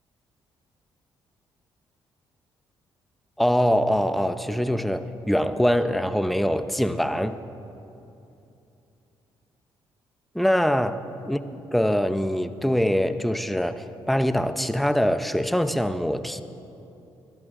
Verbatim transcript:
哦哦哦，其实就是远观，然后没有近玩。那那个你对就是巴厘岛其他的水上项目提